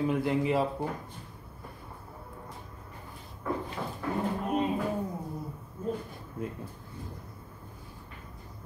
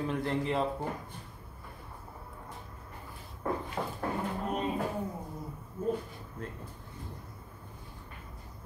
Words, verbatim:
मिल जाएंगे आपको। देखिए